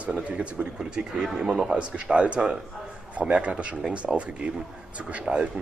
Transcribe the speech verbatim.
Wenn wir natürlich jetzt über die Politik reden, immer noch als Gestalter. Frau Merkel hat das schon längst aufgegeben, zu gestalten.